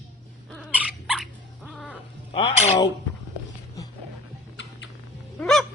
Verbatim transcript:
Uh-oh.